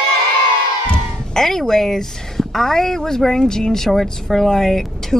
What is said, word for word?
Anyways, I was wearing jean shorts for like two